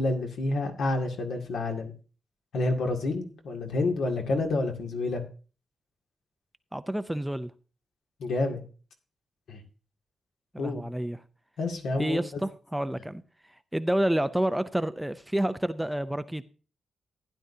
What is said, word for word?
اللي فيها أعلى شلال في العالم؟ هل هي البرازيل ولا الهند ولا كندا ولا فنزويلا؟ اعتقد فنزويلا. جامد. يا لهو قول. عليا. بس يا عم ايه يا قول اسطى، بس. هقول لك انا. ايه الدولة اللي يعتبر اكتر فيها اكتر د- براكين؟